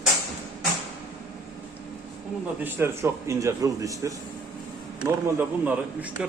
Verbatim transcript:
Bunun da dişleri çok ince, kıl diştir. Normalde bunları üç dört